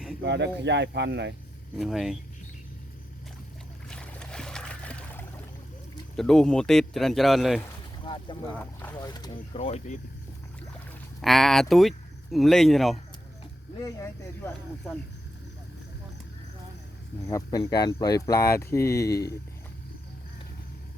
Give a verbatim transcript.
ปลาได้ขยายพันธุ์หน่อยยังไงจะดูหมูติดเจริญเจริญเลยกรอยติดอ่าตุ้ยเล่งใช่ไหมนะครับเป็นการปล่อยปลาที่